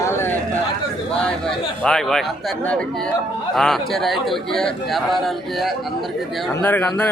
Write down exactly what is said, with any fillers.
bye bye రైతులకి వ్యాపారాలకి అందరికి అందరికి అందరికి